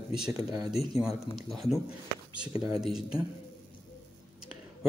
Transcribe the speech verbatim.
بشكل عادي كما راكم تلاحظوا، بشكل عادي جدا.